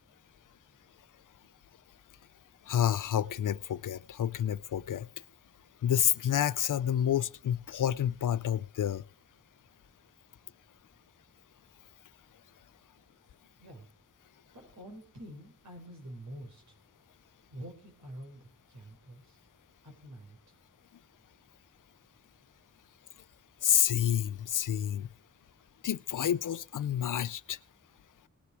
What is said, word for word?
Ah, how can I forget? How can I forget? The snacks are the most important part out there. Yeah, but one thing I miss the most, walking around the campus at night. Same, same. The vibe was unmatched.